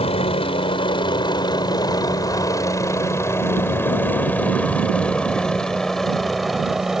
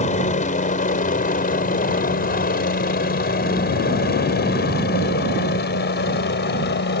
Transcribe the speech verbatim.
(no speech)